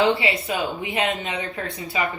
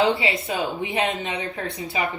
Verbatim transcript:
Okay, so we had another person talk